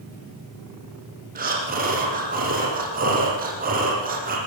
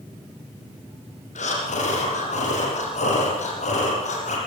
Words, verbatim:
(no speech)